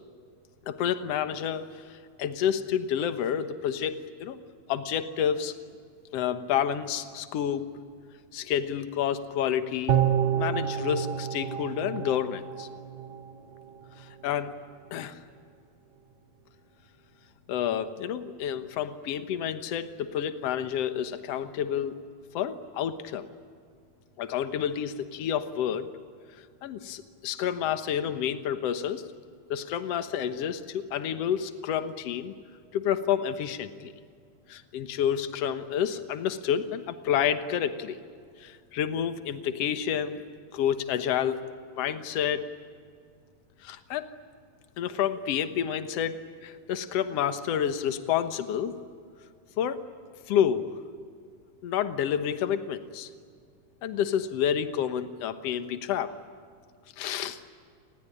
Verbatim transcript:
The project manager exists to deliver the project, you know, objectives, uh, balance scope, schedule cost quality, manage risk, stakeholder, and governance. And uh, you know, uh, from P M P mindset, the project manager is accountable for outcome. Accountability is the key of word. And S- Scrum Master, you know, main purposes. The Scrum Master exists to enable Scrum team to perform efficiently, ensure Scrum is understood and applied correctly, remove implication, coach agile mindset, and you know, from P M P mindset, the Scrum Master is responsible for flow, not delivery commitments. And this is very common uh, P M P trap.